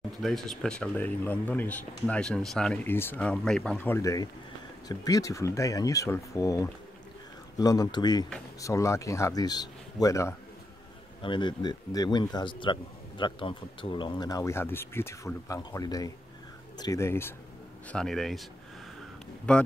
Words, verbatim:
Today's a special day in London. It's nice and sunny. It's uh, May bank holiday. It's a beautiful day, unusual for London to be so lucky and have this weather. I mean, the, the, the winter has dragged, dragged on for too long, and now we have this beautiful bank holiday, three days, sunny days. But